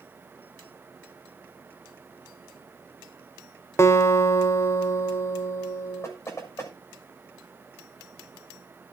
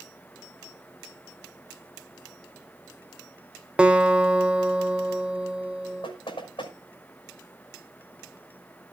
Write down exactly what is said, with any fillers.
(no speech)